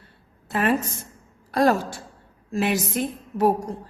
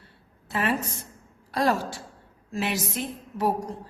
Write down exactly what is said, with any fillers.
Thanks a lot. Merci beaucoup.